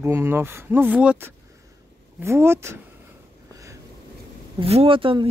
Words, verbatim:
Гумнов. Ну вот, вот, вот он.